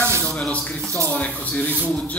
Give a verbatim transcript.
dove lo scrittore così rifugge